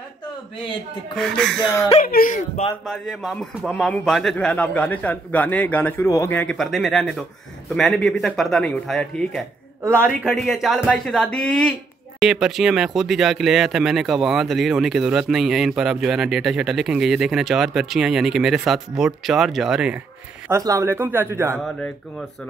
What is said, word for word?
तो बेत खुल जाए। बात बात ये मामू मामू भांजा जो है ना, आप गाने गाने गाना शुरू हो गए हैं कि पर्दे में रहने दो, तो मैंने भी अभी तक पर्दा नहीं उठाया। ठीक है, लारी खड़ी है, चल भाई शहजादी। ये पर्चियाँ मैं खुद ही जाके ले आया था, मैंने कहा वहाँ दलील होने की ज़रूरत नहीं है, इन पर आप जो है ना डेटा शेटा लिखेंगे। ये देखना चार पर्चियाँ, यानी कि मेरे साथ वोट चार जा रहे हैं। अस्सलाम वालेकुम चाचू जान। वालेकुम अस्सलाम।